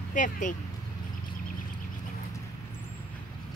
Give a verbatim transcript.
fifty.